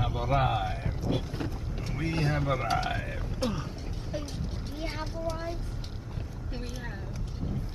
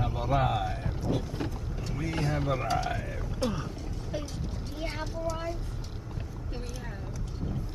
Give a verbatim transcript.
have arrived. We have arrived. We have arrived. We have.